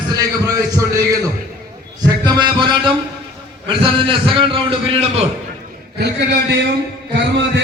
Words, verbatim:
ിലേക്ക് പ്രവേശിച്ചുകൊണ്ടിരിക്കുന്നു. ശക്തമായ പോരാട്ടം മത്സരത്തിന്റെ സെക്കൻഡ് റൗണ്ട് പിന്നിടുമ്പോൾ കൽക്കട്ട ടീമും കർമ്മ